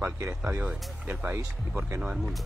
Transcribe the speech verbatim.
cualquier estadio de, del país y por qué no del mundo.